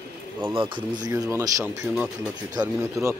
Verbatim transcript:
Vallahi kırmızı göz bana şampiyonu hatırlatıyor. Terminatörü